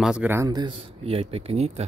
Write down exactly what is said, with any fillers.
más grandes y hay pequeñitas.